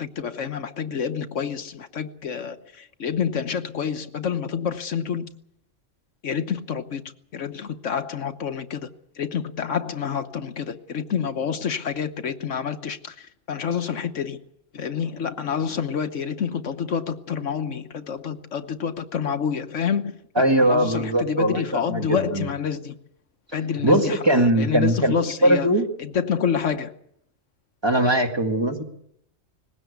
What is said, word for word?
محتاج تبقى فاهمها، محتاج لابن كويس، محتاج آه، لابن انت انشأته كويس، بدل ما تكبر في السن تقول يا ريتني كنت ربيته، يا ريتني كنت قعدت معاه اطول من كده، يا ريتني كنت قعدت معاها اكتر من كده، يا ريتني ما بوظتش حاجات، يا ريتني ما عملتش. انا مش عايز اوصل الحته دي، فاهمني؟ لا انا عايز اوصل من الوقت يا ريتني كنت قضيت وقت اكتر مع امي، يا ريت قضيت قضيت وقت اكتر مع ابويا، فاهم؟ لا انا عايز ايوه اوصل الحته دي بالظبط، بدري، والله فاقضي فاهمك وقت مع جدا. الناس دي، فادي للناس دي بص، حقها، كان لان الناس كان دي كان في خلاص هي برضه. ادتنا كل حاجه. انا معاك بمناسبة